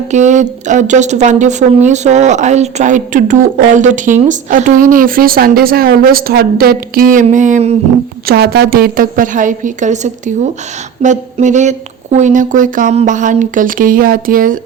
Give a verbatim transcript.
Okay, uh, just one day for me, so I'll try to do all the things. uh, to in every Sundays I always thought that कि मैं ज़्यादा देर तक पढ़ाई भी कर सकती हूँ, बट मेरे कोई ना कोई काम बाहर निकल के ही आती है.